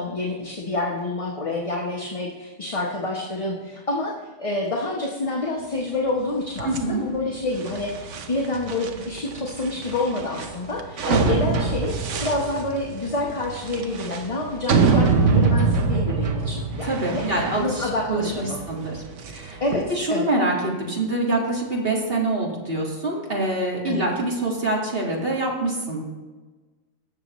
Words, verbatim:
yeni işte bir yer bulmak, oraya yerleşmek, iş arkadaşların ama e, daha öncesinden biraz tecrübeli olduğum için aslında bu böyle şey gibi hani birden böyle bir şey toslamış gibi olmadı aslında. Gelen şey biraz daha böyle güzel karşılayabildiler. Ne yapacağımı bilmezsin diye bir için. Tabii yani alışıp alışmışsındır. Evet. Peki şunu evet. merak ettim. Şimdi yaklaşık bir beş sene oldu diyorsun. Ee, İlla ki bir sosyal çevrede yapmışsın